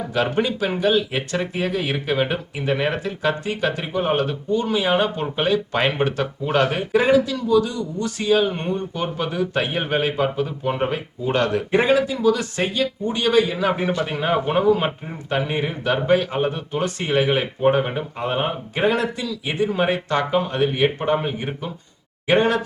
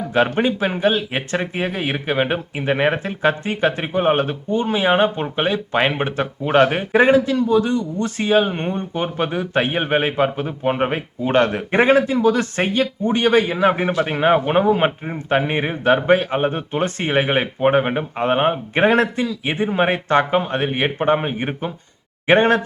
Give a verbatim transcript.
கர்ப்பிணி பெண்கள் எச்சரிக்கையாக இருக்க வேண்டும். இந்த நேரத்தில் கத்தி, கத்திரிக்கோல் அல்லது கூர்மையான பொருட்களை பயன்படுத்தக்கூடாது. கிரகணத்தின் போது ஊசியால் நூல் கோர்ப்பது, தையல் வேலை பார்ப்பது போன்றவை கூடாது. கிரகணத்தின் போது செய்யக்கூடியவை என்ன அப்படின்னு பாத்தீங்கன்னா, உணவு மற்றும் தண்ணீரில் தர்பை அல்லது துளசி இலைகளை போட வேண்டும். அதனால் கிரகணத்தின் எதிர்மறை தாக்கம் அதில் ஏற்படாமல் இருக்கும். கிரகண